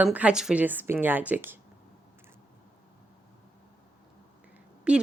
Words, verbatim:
Kaç free spin gelecek?